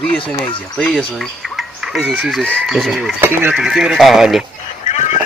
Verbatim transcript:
Iya, saya aja. Apa iya, saya? Eh, saya sih, saya. Kimera tuh, kimera. Ah, ini.